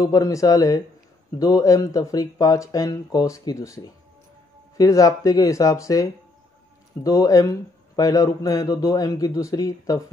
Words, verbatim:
ऊपर मिसाल है दो एम तफरीक पाँच एन कॉस की दूसरी। फिर ज़ाब्ते के हिसाब से दो एम पहला रुकना है तो दो एम की दूसरी तफरीक